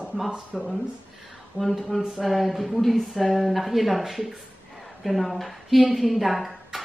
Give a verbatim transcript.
machst für uns und uns äh, die Goodies äh, nach Irland schickst. Genau. Vielen, vielen Dank.